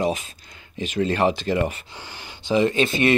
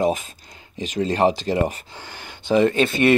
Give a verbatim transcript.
off. It's really hard to get off. So if you